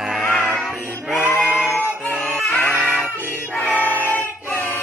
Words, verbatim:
Happy birthday.